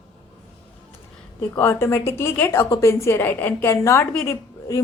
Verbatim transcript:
they automatically get occupancy right and cannot be